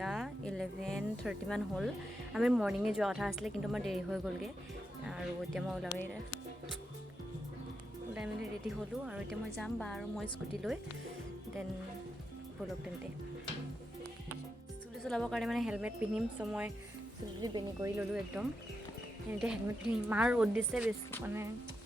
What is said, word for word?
eleven thirty মান হ'ল আমি মৰ্ণিঙে যোৱা কথা আছিলে কিন্তু আমাৰ দেৰি হৈ গ'লগৈ আৰু এতিয়া মই ওলাই ওলাই মেলি ৰেডি হ'লোঁ আৰু এতিয়া মই যাম বা আৰু মই স্কুটি লৈ দেন ব'লক তেন্তে চুলি চলাবৰ কাৰণে মানে হেলমেট পিন্ধিম চ' মই চুলি বেনি কৰি ল'লোঁ একদম এতিয়া হেলমেট পিন্ধিম মাৰ ৰ'দ দিছে বেছি মানে